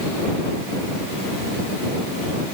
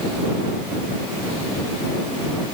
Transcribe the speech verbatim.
(no speech)